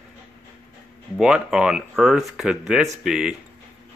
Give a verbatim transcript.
What on earth could this be?